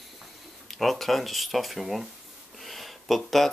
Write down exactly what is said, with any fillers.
all kinds of stuff you want, but that